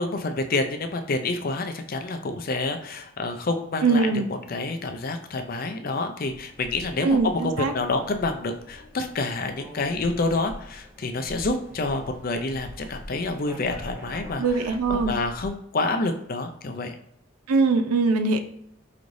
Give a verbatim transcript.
Đúng một phần về tiền chứ nếu mà tiền ít quá thì chắc chắn là cũng sẽ, ờ, không mang lại được Ừm. một cái cảm giác thoải mái. Đó, thì mình nghĩ là nếu mà có Ừm, một chính công việc xác. nào đó cân bằng được tất cả những cái yếu tố đó thì nó sẽ giúp cho một người đi làm sẽ cảm thấy là vui vẻ, thoải mái và Vui vẻ và hơn. và không quá áp lực, đó, kiểu vậy. Ừm, ừm, mình hiểu.